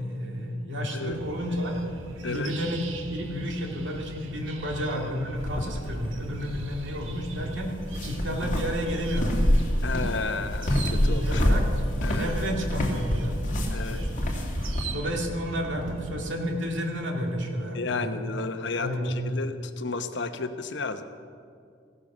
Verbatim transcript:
Yaşlı olunca birbirlerine yürüyüş yapıyorlar. Çünkü birinin bacağı, öbürünün kalçası kırılmış, öbürünün bilmem ne olmuş derken ihtiyarlar bir araya gelemiyor. Eee, kötü olmuş. Merdiven çıkamıyor. Dolayısıyla onlar da artık sosyal medya üzerinden haberleşiyorlar. Yani hayatın bir şekilde tutulması, takip etmesi lazım.